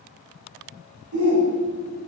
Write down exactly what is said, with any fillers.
(no speech)